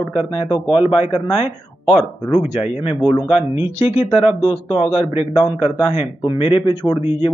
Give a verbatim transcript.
करते हैं तो कॉल बाय करना है और रुक जाइए, मैं बोलूंगा नीचे की तरफ दोस्तों अगर ब्रेकडाउन करता है तो मेरे पे छोड़ दीजिए,